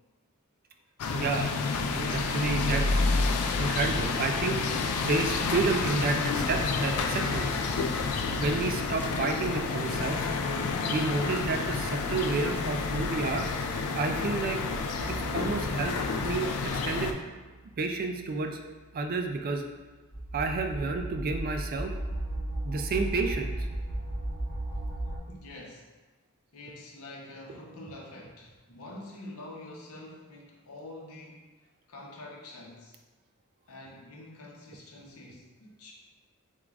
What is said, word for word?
Yeah, actually, that's incredible. I think there is freedom in that steps that acceptance. When we stop fighting with ourselves, we notice that the subtle layer of who we are. I feel like it almost helps me extended patience towards others because I have learned to give myself the same patience. Yes, it's like a ripple effect. Once you love yourself with all the contradictions and inconsistencies, which